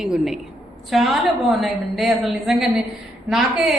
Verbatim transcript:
ఉన్నాయి, చాలా బాగున్నాయి అండి. అసలు నిజంగా నాకే